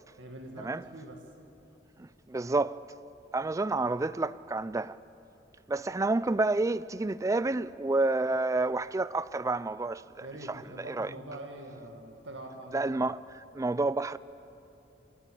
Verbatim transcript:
تمام بالظبط. امازون عرضت لك عندها، بس احنا ممكن بقى ايه تيجي نتقابل و... واحكي لك اكتر بقى عن موضوع الش- يا ريت الشحن ده، ايه الموضوع رايك؟ بقى ايه؟ محتاج اعرف عنه لا اكتر. الم... الموضوع بحر